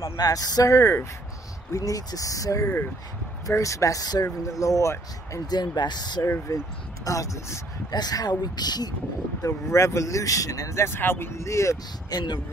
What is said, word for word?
My man, serve. We need to serve. First by serving the Lord, and then by serving others. That's how we keep the revolution, and that's how we live in the